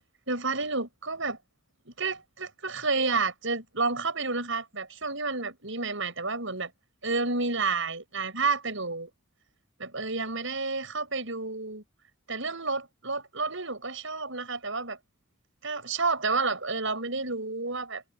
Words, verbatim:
เดอะฟาส t สนุกก็แบบก็ก็ก็เคยอยากจะลองเข้าไปดูนะคะแบบช่วงที่มันแบบนี้ใหม่ๆแต่ว่าเหมือนแบบเออมันมีหลายหลายภาคแต่หนูแบบเออยังไม่ได้เข้าไปดูแต่เรื่องรถรถรถนี่หนูก็ชอบนะคะแต่ว่าแบบก็ชอบแต่ว่าแบบเออเราไม่ได้รู้ว่าแบบ